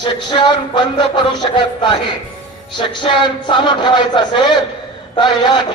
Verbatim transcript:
शिक्षण बंद पडू शकत नाही. शिक्षण चालू ठेवायचं असेल तर या